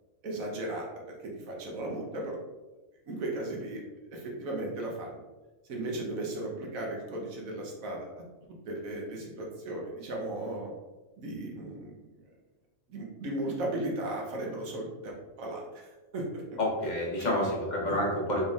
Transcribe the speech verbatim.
esagerata perché ti facciano la multa, però in quei casi lì effettivamente la fanno. Se invece dovessero applicare il codice della strada a tutte le, le situazioni, diciamo, di, di, di multabilità, farebbero solite palate. Ok, diciamo si potrebbero anche un po'